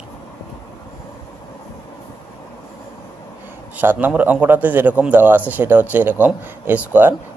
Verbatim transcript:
সাত নম্বর অঙ্কটাতে যেরকম দেওয়া আছে সেটা হচ্ছে এরকম, এ স্কোয়ার